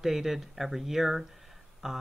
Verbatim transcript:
updated every year.